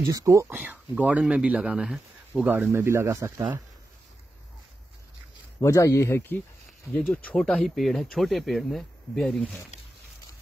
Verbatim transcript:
जिसको गार्डन में भी लगाना है वो गार्डन में भी लगा सकता है। वजह ये है कि ये जो छोटा ही पेड़ है, छोटे पेड़ में बेयरिंग है।